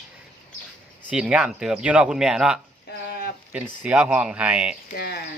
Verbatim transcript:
สีนงามเติบอยู่เนาะคุณแม่เนาะครับเป็นเสือห้องไห้จ้า